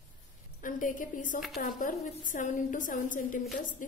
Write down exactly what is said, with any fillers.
And take a piece of paper with seven into seven centimeters.